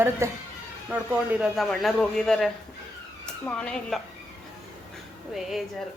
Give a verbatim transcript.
ಬರುತ್ತೆ ನೋಡ್ಕೊಂಡಿರೋದು. ನಮ್ಮ ಅಣ್ಣರು ಹೋಗಿದ್ದಾರೆ, ನಾನೇ ಇಲ್ಲ, ಬೇಜಾರು.